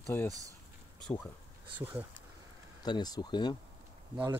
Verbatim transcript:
To jest suche. Suche. Ten jest suchy. No ale